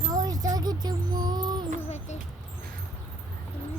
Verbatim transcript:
Sakit yung mong buhat eh.